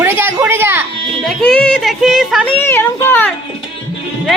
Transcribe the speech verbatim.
ঘুরে যা ঘুরে যা দেখি দেখি সানি এরকম কর